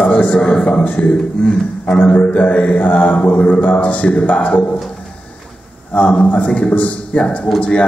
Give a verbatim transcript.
That's a really fun shoot. Mm. I remember a day uh, when we were about to shoot a battle. Um, I think it was, yeah, towards the end.